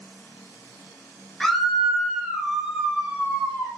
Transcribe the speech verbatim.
(no speech)